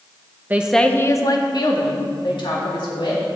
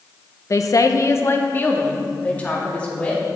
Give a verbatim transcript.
They say he is like Fielding. They talk of his wit.